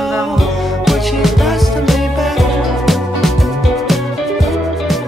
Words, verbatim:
(no speech)